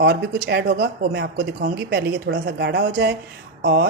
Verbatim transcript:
और भी कुछ ऐड होगा वो मैं आपको दिखाऊंगी। पहले ये थोड़ा सा गाढ़ा हो जाए और